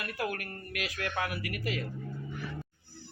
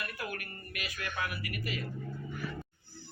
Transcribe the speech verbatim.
Nito, uling may swepanan din ito eh.